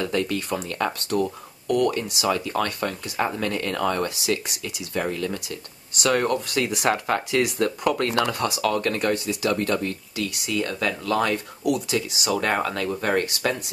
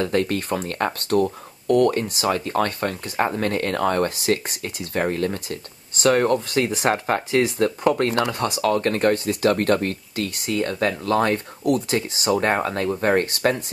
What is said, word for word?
whether they be from the App Store or inside the iPhone, because at the minute in i O S six it is very limited. So obviously the sad fact is that probably none of us are going to go to this W W D C event live. All the tickets are sold out and they were very expensive.